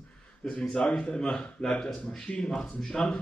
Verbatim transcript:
Deswegen sage ich da immer, bleibt erstmal stehen, macht es im Stand.